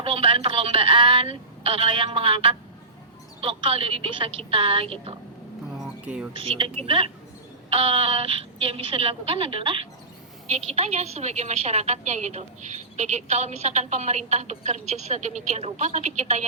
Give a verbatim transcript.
perlombaan-perlombaan uh, yang mengangkat lokal dari desa kita gitu. Oke oke. Kita okay. juga uh, yang bisa dilakukan adalah ya kitanya sebagai masyarakatnya gitu. Bagi, kalau misalkan pemerintah bekerja sedemikian rupa tapi kitanya